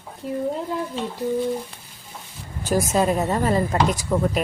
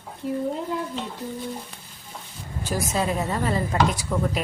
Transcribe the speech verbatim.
చూశారు కదా, వాళ్ళని పట్టించుకోకపోతే